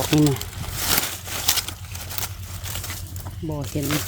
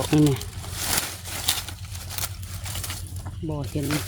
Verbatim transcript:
นี่นะบ่เห็น